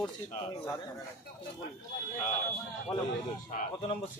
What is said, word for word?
কত নম্বর?